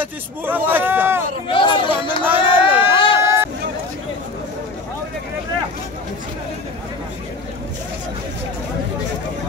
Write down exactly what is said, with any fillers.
اسبوع واكثر نروح من هنا.